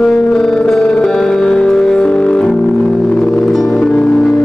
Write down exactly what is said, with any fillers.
(no speech)